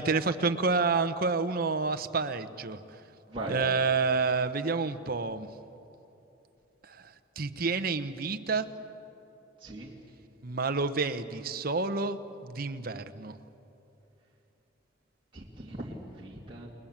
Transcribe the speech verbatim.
Te ne faccio ancora, ancora uno a spareggio. Eh, vediamo un po'. Ti tiene in vita? Sì. Ma lo vedi solo d'inverno.